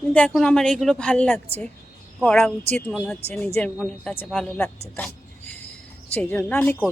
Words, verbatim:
কিন্তু এখন আমার এইগুলো ভাল লাগছে, করা উচিত মনে হচ্ছে, নিজের মনের কাছে ভালো লাগছে, তাই সেই জন্য আমি করি।